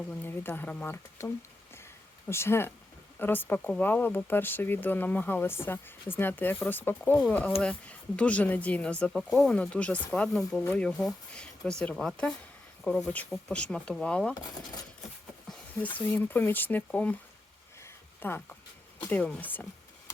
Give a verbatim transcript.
Від Агромаркету. Вже розпакувала, бо перше відео намагалася зняти, як розпаковую, але дуже надійно запаковано, дуже складно було його розірвати. Коробочку пошматувала зі своїм помічником. Так, дивимося.